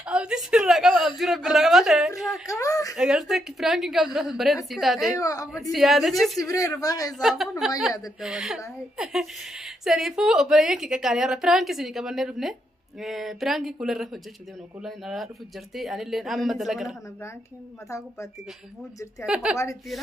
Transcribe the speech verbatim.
عبد الرقبة عبد رب الرقبة الرقبة أقولك فرانكين عبد الرحمن بريد سيداتي أيوة سيادة شيء بريد رفاعي يصابون ما يادته والله سريفو بريك قال يا فرانكي سني كمان نربنا فرانكي كل الرفوج جت ودينا كلنا أنا رفوج جرتي أنا اللي أنا ما دلقنا فرانكي ما تاكو باتي كبوج جرتي أنا ما بعرف